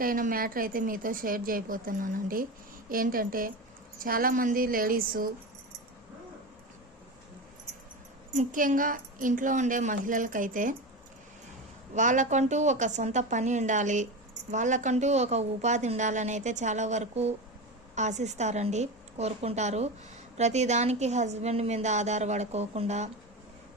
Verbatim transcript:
అయిన మ్యాటర్ అయితే మీతో షేర్ చేయబోతున్నానండి. ఏంటంటే చాలామంది లేడీసు, ముఖ్యంగా ఇంట్లో ఉండే మహిళలకైతే వాళ్ళకంటూ ఒక సొంత పని ఉండాలి, వాళ్ళకంటూ ఒక ఉపాధి ఉండాలని అయితే చాలా వరకు ఆశిస్తారండి, కోరుకుంటారు. ప్రతిదానికి హస్బెండ్ మీద ఆధారపడుకోకుండా